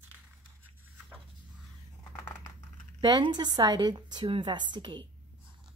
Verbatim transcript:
Ben decided to investigate.